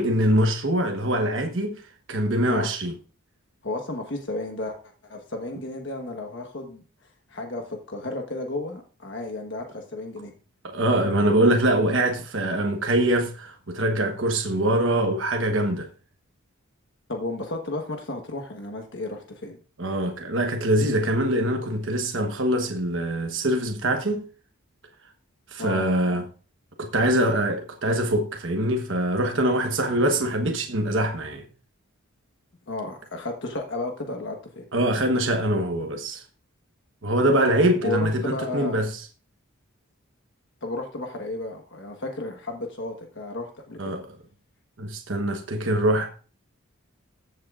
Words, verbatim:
ان المشروع اللي هو العادي كان ب مية وعشرين. هو اصلا ما فيش سبعين ده، ب سبعين جنيه دي انا لو هاخد حاجه في القاهره كده جوه عادي يعني ده هدفع سبعين جنيه. اه، ما انا بقول لك لا، وقاعد في مكيف وترجع الكرسي لورا وحاجه جامده. طب وانبسطت بقى في مرسى مطروح يعني عملت ايه، رحت فين؟ اه، ك- لا كانت لذيذه كمان، لان انا كنت لسه مخلص ال- السيرفيس بتاعتي. اه. فكنت عايز أ- كنت عايز افك فاهمني، فروحت انا وواحد صاحبي، بس ما حبيتش نبقى زحمه يعني. اه اخدت شقه بقى وكده ولا قعدت فين؟ اه، اخدنا شقه انا وهو بس. وهو ده بقى العيب لما ورحت تبقى انتوا اتنين بقى. بس. طب ورحت بحر ايه بقى؟ يعني فاكر حبه شواطئ كده، رحت قبل كده. اه، استنى افتكر، رحت